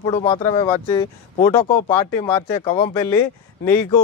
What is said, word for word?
అప్పుడు మాత్రమే వచ్చి పూటకో పార్టీ మార్చే కవంపెల్లి నీకు